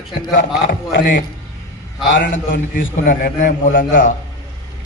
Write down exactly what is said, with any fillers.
లక్ష్యంగా మార్పు అనే కారణంతో తీసుకున్న నిర్ణయం మూలంగా